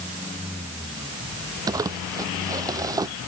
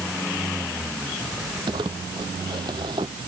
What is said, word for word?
(no speech)